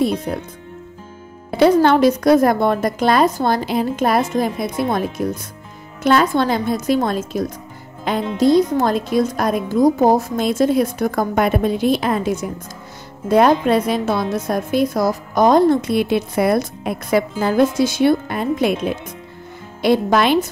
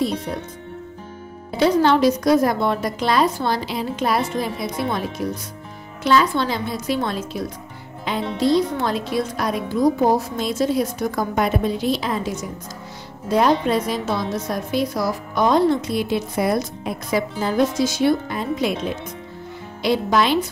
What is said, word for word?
T cells. Let us now discuss about the class one and class two M H C molecules. Class one M H C molecules, and these molecules are a group of major histocompatibility antigens. They are present on the surface of all nucleated cells except nervous tissue and platelets. It binds